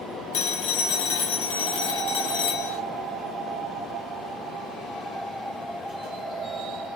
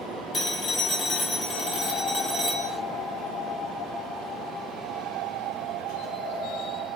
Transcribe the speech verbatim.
(no speech)